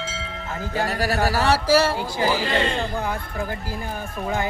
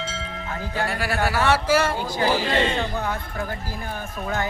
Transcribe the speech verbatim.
आणि त्यानंतर एकशे अठ्ठेचाळीसावा आज प्रगट दिन सोहळा आहे.